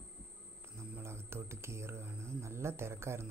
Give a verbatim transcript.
നമ്മളകത്തോട്ട് കയറുകയാണ്. നല്ല തിരക്കായിരുന്നു.